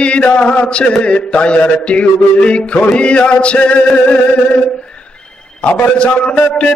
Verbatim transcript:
আছে tyre tube leak হইয়াছে আবার জান্নাতে